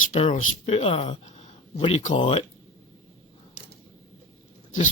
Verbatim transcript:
sparrow, uh, what do you call it?